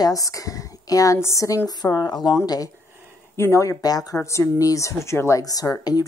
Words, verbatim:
desk and sitting for a long day, you know your back hurts, your knees hurt, your legs hurt, and you